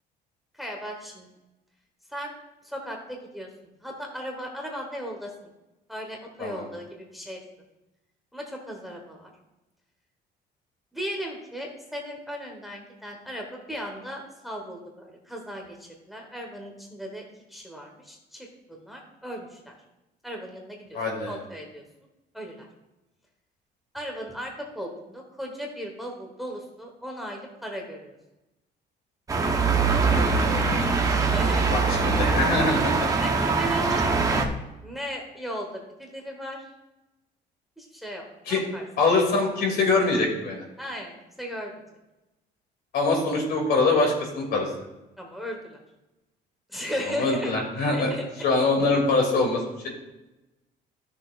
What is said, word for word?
Kaya bak şimdi. Sen sokakta gidiyorsun. Hatta araba, arabanla yoldasın. Böyle otoyolda Tamam. gibi bir şeysin. Ama çok az araba var. Diyelim ki senin önünden giden araba bir anda savruldu böyle. Kaza geçirdiler. Arabanın içinde de iki kişi varmış. Çift bunlar. Ölmüşler. Arabanın yanına gidiyorsun, kontrol Aynen. ediyorsun. Ölüler. Arabanın arka koltuğunda koca bir bavul dolusu onaylı para görüyorsun. Bak şimdi. Ne yolda birileri var, hiçbir şey yok. Ki, alırsam kimse görmeyecek beni. Aynen, kimse görmeyecek. Ama sonuçta bu para da başkasının parası. Ama öldüler. Ama öldüler. Şu an onların parası olması bir şey.